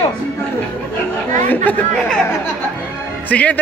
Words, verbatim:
Siguiente.